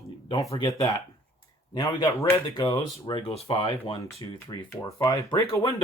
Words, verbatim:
Don't forget that. Now we got red that goes. Red goes five. One, two, three, four, five. Break a window.